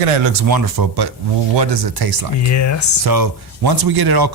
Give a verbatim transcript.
It looks wonderful, but what does it taste like? Yes. So once we get it all